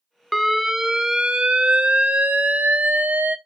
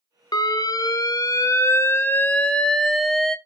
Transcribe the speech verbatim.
(no speech)